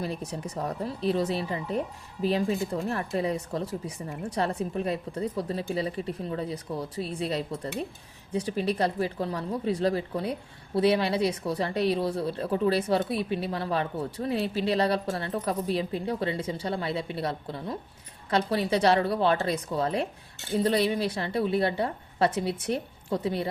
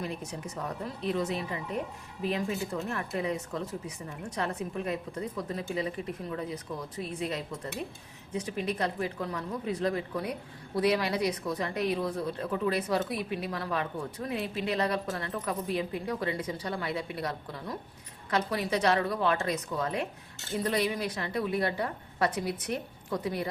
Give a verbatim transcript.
Mini కిచెన్కి స్వాగతం. ఈరోజు ఏంటంటే బియ్యం పిండితోని అట్టు ఎలా వేసుకోవాలో చూపిస్తున్నాను. చాలా సింపుల్గా అయిపోతుంది. పొద్దున్న పిల్లలకి టిఫిన్ కూడా చేసుకోవచ్చు, ఈజీగా అయిపోతుంది. జస్ట్ పిండి కలిపి పెట్టుకొని మనము ఫ్రిడ్జ్లో పెట్టుకొని ఉదయం అయినా చేసుకోవచ్చు. అంటే ఈరోజు ఒక టూ డేస్ వరకు ఈ పిండి మనం వాడుకోవచ్చు. నేను ఈ పిండి ఎలా కలుపుకున్నానంటే ఒక కప్పు బియ్యం పిండి, ఒక రెండు చెంచాల మైదా పిండి కలుపుకున్నాను. కలుపుకొని ఇంత జారుడుగా వాటర్ వేసుకోవాలి. ఇందులో ఏమేమి వేసినా అంటే ఉల్లిగడ్డ, పచ్చిమిర్చి, కొత్తిమీర,